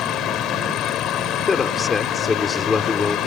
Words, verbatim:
Don't upset, said Missus Leffingwell.